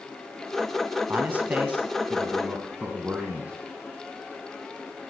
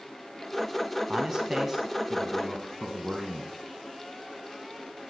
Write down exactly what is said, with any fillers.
Honest face to the door of worrying.